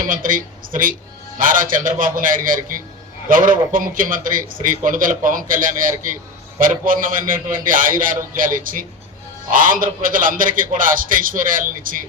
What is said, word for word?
ముఖ్యమంత్రి శ్రీ నారా చంద్రబాబు నాయుడు గారికి, గౌరవ ఉప ముఖ్యమంత్రి శ్రీ కొణిదెల పవన్ కళ్యాణ్ గారికి పరిపూర్ణమైనటువంటి ఆయురారోగ్యాలు ఇచ్చి ఆంధ్ర ప్రజలందరికీ కూడా అష్టైశ్వర్యాలను ఇచ్చి